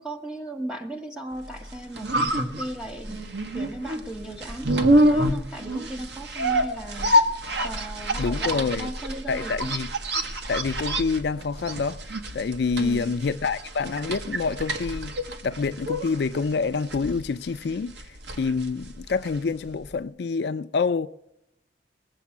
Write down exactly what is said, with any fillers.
Có lý do bạn biết lý do tại sao mà công ty lại tuyển cho bạn từ nhiều dự án không? Tại vì công ty đang khó khăn hay là uh, đúng rồi, tại tại vì tại vì công ty đang khó khăn đó. Tại vì um, hiện tại như bạn đang biết, mọi công ty, đặc biệt những công ty về công nghệ đang tối ưu chi phí, thì các thành viên trong bộ phận pê em ô